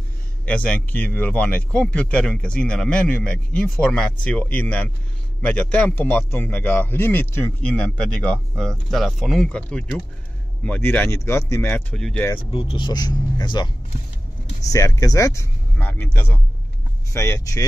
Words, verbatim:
Ezen kívül van egy komputerünk, ez innen a menü, meg információ, innen megy a tempomatunk, meg a limitünk, innen pedig a telefonunkat tudjuk majd irányítgatni, mert hogy ugye ez bluetoothos ez a szerkezet, mármint ez a fejegység.